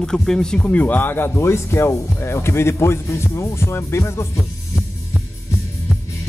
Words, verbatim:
do que o P M cinco mil. A H dois, que é o, é o que veio depois do P M cinco mil, o som é bem mais gostoso.